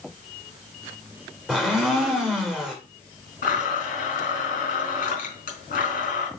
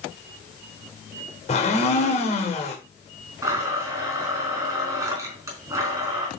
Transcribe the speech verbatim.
(no speech)